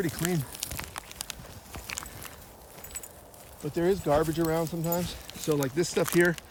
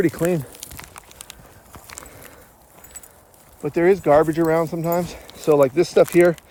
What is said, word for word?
pretty clean. But there is garbage around sometimes. So like this stuff here,